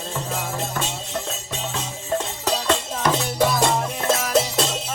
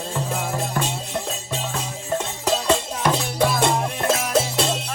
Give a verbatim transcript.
(no speech)